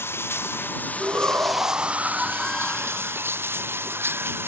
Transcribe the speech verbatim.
(no speech)